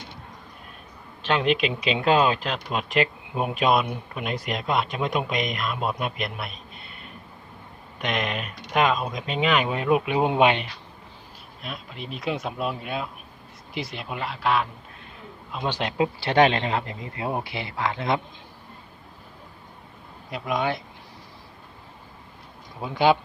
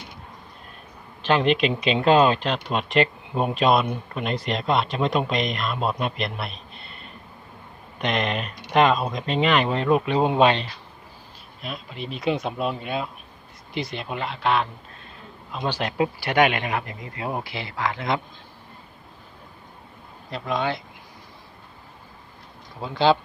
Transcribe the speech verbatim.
ช่างที่เก่งๆก็จะตรวจเช็ควงจรตัวไหนเสียก็อาจจะไม่ต้องไปหาบอร์ดมาเปลี่ยนใหม่แต่ถ้าเอาแบบง่ายๆไว้รวดเร็วว่องไวนะพอดีมีเครื่องสำรองอยู่แล้วที่เสียคนละอาการเอามาใส่ปุ๊บใช้ได้เลยนะครับอย่างนี้ถือว่าโอเคผ่านนะครับเรียบร้อยขอบคุณครับ